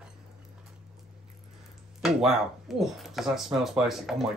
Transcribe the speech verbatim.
Oh wow, oh, does that smell spicy? Oh my